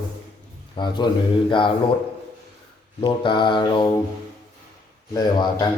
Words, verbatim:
ส่วนหนึ่งการลดลดการเราเรียกว่าการ